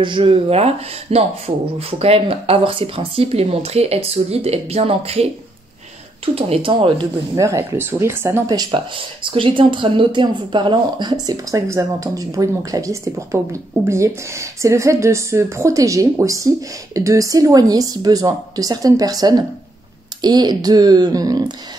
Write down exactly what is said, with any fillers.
Je, voilà. Non, faut, faut quand même avoir ses principes, les montrer, être solide, être bien ancré, tout en étant de bonne humeur avec le sourire, ça n'empêche pas. Ce que j'étais en train de noter en vous parlant, c'est pour ça que vous avez entendu le bruit de mon clavier, c'était pour pas oublier, c'est le fait de se protéger aussi, de s'éloigner si besoin de certaines personnes et de